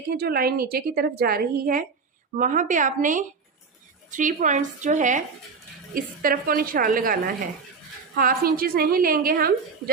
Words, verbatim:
देखें जो लाइन नीचे की तरफ जा रही है वहाँ पे आपने थ्री पॉइंट्स जो है इस तरफ को निशान लगाना है। हाफ इंचेस नहीं लेंगे हम।